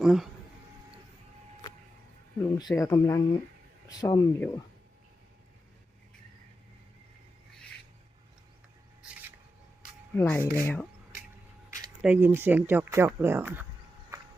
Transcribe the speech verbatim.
ลุงเสือกำลังซ่อมอยู่ไหลแล้วได้ยินเสียงจอกๆแล้ว